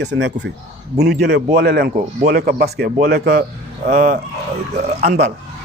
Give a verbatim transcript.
kese nekku fi bu ñu jëlee boole leen ko boole ko basket boole ko handball